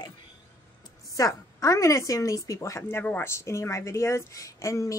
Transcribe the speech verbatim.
So I'm going to assume these people have never watched any of my videos, and maybe